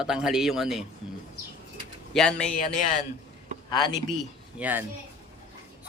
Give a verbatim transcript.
Tanghali yung ano eh. Hmm. Yan, may ano yan. Honeybee. Yan.